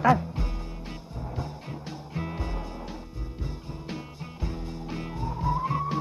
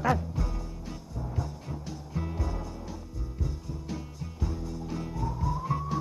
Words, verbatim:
Ah.